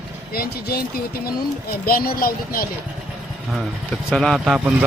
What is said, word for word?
यांची जयंती होती म्हणून बॅनर लावण्यात आले. हां तर चला आता आपण